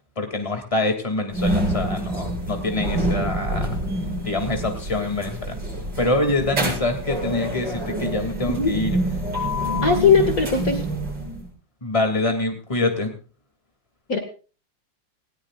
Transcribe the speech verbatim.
porque no está hecho en Venezuela, o sea, no, no tienen esa, digamos, esa opción en Venezuela. Pero oye, Dani, ¿sabes qué? Tenía que decirte que ya me tengo que ir. Ah, sí, no te preocupes. Vale, Dani, cuídate. Gra-